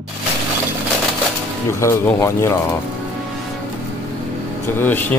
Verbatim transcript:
又开始轮滑泥了啊！这个是新。